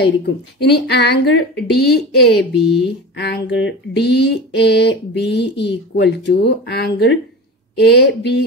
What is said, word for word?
ആയിരിക്കും. ഇനി angle D A B angle D A B equal to angle A B